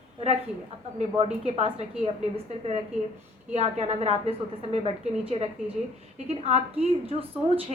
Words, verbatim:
रखिए, आप अपने बॉडी के पास रखिए, अपने बिस्तर पे रखिए, या क्या नाम है रात में सोते समय बेड के नीचे रख दीजिए। लेकिन आपकी जो सोच है